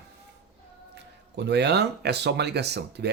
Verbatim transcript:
Quando é an, é só uma ligação.